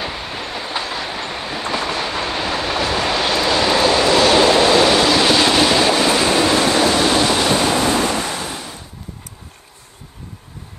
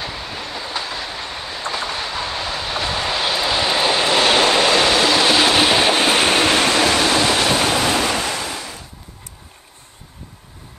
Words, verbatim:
(no speech)